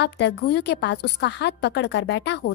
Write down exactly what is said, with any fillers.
अब तक गुयू के पास उसका हाथ पकड़ कर बैठा हो